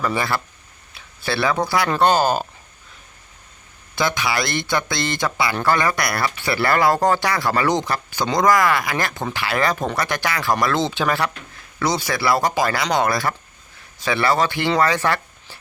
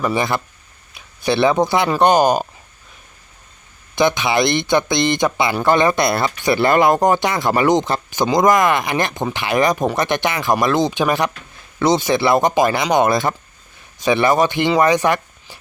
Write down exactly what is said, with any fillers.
แบบนี้ครับเสร็จแล้วพวกท่านก็จะไถจะตีจะปั่นก็แล้วแต่ครับเสร็จแล้วเราก็จ้างเขามาลูบครับสมมุติว่าอันเนี้ยผมไถแล้วผมก็จะจ้างเขามาลูบใช่ไหมครับลูบเสร็จเราก็ปล่อยน้ำออกเลยครับเสร็จแล้วก็ทิ้งไว้สัก